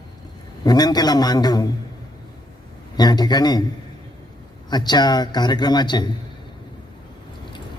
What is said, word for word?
विनंतीला मान देऊन या ठिकाणी आजच्या कार्यक्रमाचे